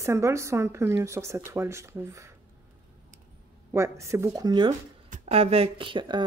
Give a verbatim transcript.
Les symboles sont un peu mieux sur cette toile, je trouve. Ouais, c'est beaucoup mieux. Avec... Euh,